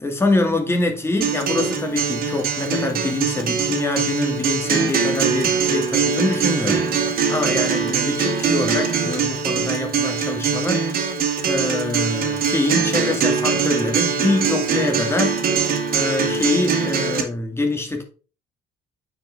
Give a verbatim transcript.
E, sanıyorum o genetiği, yani burası tabii ki çok ne kadar bilimsel, bir kimyacının bilimselliği kadar bir şey taşıdığını düşünmüyorum. Ama yani bir ciddi olarak e, bu konuda yapılan çalışmalar e, şeyin çevresel faktörlerin bir noktaya kadar e, şeyi e, genişletip